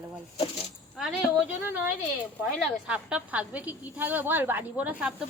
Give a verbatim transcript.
আরে ওজন্য নয় রে, ভয় লাগে সাপটা থাকবে কি কি থাকবে বল, বাড়ি বড় সাপ তো